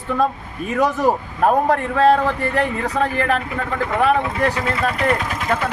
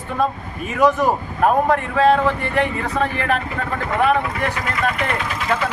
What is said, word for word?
ఈరోజు నవంబర్ ఇరవై ఆరవ తేదీ నిరసన చేయడానికి ఉన్నటువంటి ప్రధాన ఉద్దేశం ఏంటంటే గత